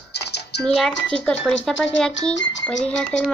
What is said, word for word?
Mirad, chicos, por esta parte de aquí podéis hacer